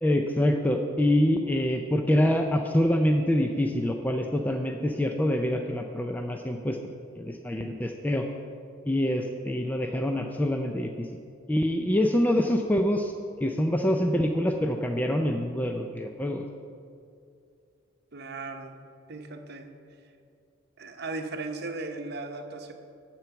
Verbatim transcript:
Exacto, y eh, porque era absurdamente difícil, lo cual es totalmente cierto debido a que la programación pues como que les falló el testeo y, este, y lo dejaron absurdamente difícil. Y, y es uno de esos juegos que son basados en películas pero cambiaron el mundo de los videojuegos. Claro, fíjate. A diferencia de la adaptación.